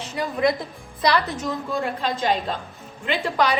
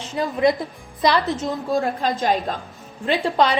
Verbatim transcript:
वैष्णव व्रत सात जून को रखा जाएगा। व्रत पारण